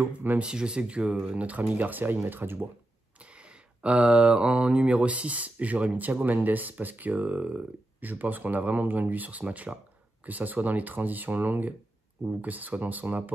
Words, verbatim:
même si je sais que notre ami Garcia, il mettra du bois. Euh, en numéro six, j'aurais mis Thiago Mendes parce que je pense qu'on a vraiment besoin de lui sur ce match-là. Que ça soit dans les transitions longues ou que ce soit dans son apport.